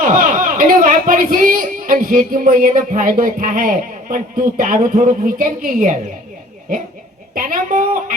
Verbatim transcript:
અને વાપરશી અને ખેતીમાં એને ફાયદો થાય પણ તું તારું થોડુંક વિચાર કે યાર હે તારામાં